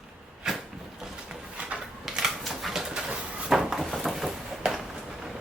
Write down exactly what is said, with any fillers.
(no speech)